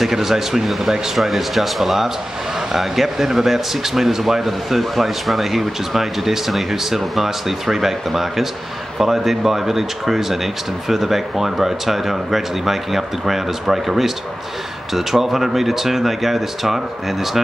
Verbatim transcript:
Second as they swing into the back straight is Just for Laughs. Uh, gap then of about six metres away to the third place runner here, which is Major Destiny, who's settled nicely three back the markers. Followed then by Village Cruiser next, and further back Winebro Toto, and gradually making up the ground as Break a Rest. To the twelve hundred metre turn they go this time, and there's no